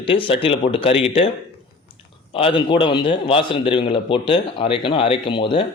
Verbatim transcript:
சட்டியில் போட்டு கறிக்கிட்டு அது கூட வந்து வாசனை திரவியங்களை போட்டு அரைக்கணும். அரைக்கும் போது